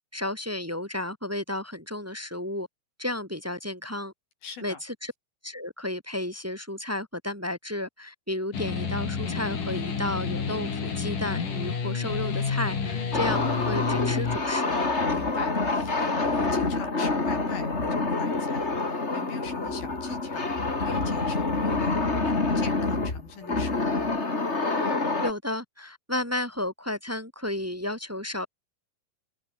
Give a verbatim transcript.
少选油炸和味道很重的食物，这样比较健康。是的。每次吃时可以配一些蔬菜和蛋白质，比如点一道蔬菜和一道有豆腐、鸡蛋、鱼或瘦肉的菜，这样不会只吃主食。明白。那如果经常吃外卖或者快餐，有没有什么小技巧可以减少热量或健康成分的摄入？有的外卖和快餐可以要求少